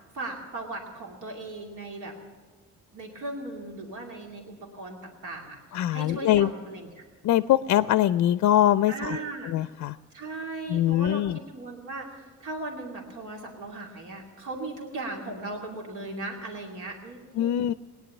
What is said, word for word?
ฝากประวัติของตัวเองในแบบในเครื่องมือหรือว่าในในอุปกรณ์ต่างๆอะอ่าให้ช่วยในจำอะไรเงี้ยในพวกแอปอะไรอย่างงี้ก็ไม่อาใส่ใช่ไหมคะใช่อืเพราะว่าเรามคิดดูว่าถ้าวันหนึ่งแบบโทรศัพท์เราหายอะเขามีทุกอย่างของเราไปหมดเลยนะอะไรอย่างเงี้ยอืออือืมม